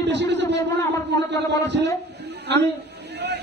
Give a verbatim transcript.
বেশি কিছু বলবো না, আমার মনে কথা বলা ছিল। আমি